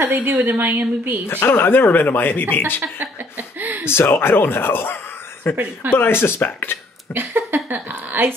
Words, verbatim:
How they do it in Miami Beach? I don't know. I've never been to Miami Beach. So I don't know. It's pretty funny. But I suspect. I